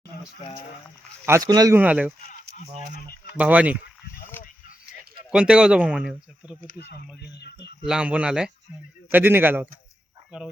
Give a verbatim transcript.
आज कुणाला घेऊन आले? भवानी. कोणत्या गावचा भवानी? छत्रपती संभाजीनगर. लांबून आलाय. कधी निघाला होता?